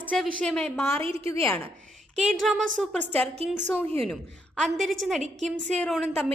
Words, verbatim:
ചർച്ചാ വിഷയമായി മാറിയിരിക്കുകയാണ്. K drama super star king so ഹ്യൂനും അന്തരിച്ച നടി കിം സേ റോണും തമ്മിൽ